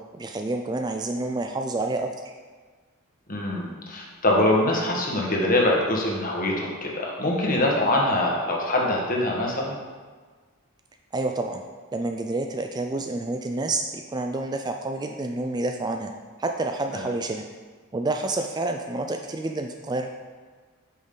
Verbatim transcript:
بيخليهم كمان عايزين إن هم يحافظوا عليها أكتر. إمم. طب ولو الناس حسوا إن الجدارية بقت جزء من هويتهم كده، ممكن يدافعوا عنها لو حد هددها مثلًا؟ أيوه طبعًا، لمّا الجدارية تبقى كده جزء من هوية الناس، بيكون عندهم دافع قوي جدًا إنهم يدافعوا عنها، حتى لو حد حاول يشيلها، وده حصل فعلًا في مناطق كتير جدًا في القاهرة.